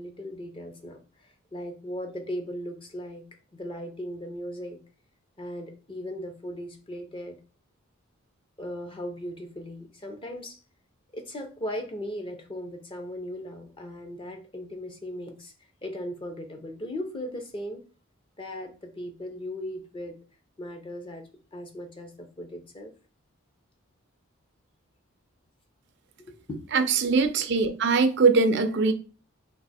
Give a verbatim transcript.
little details now, like what the table looks like, the lighting, the music, and even the food is plated, uh, how beautifully. Sometimes it's a quiet meal at home with someone you love, and that intimacy makes it unforgettable. Do you feel the same, that the people you eat with matters as, as much as the food itself? Absolutely, I couldn't agree.